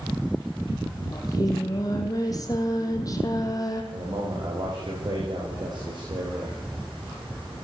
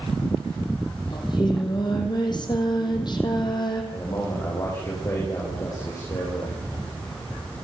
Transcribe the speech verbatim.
You are my sunshine. Come on, I watched her fade out just so Sarah.